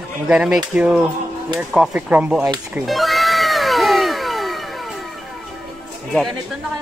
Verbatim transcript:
I'm gonna make you your coffee crumble ice cream. Wow! Is that